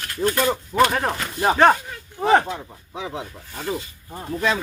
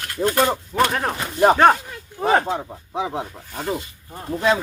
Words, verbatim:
એવું કરો હો ખેતો લ્યો લ્યો પાર પાર પાર પાર પાર આ તો હું કેમ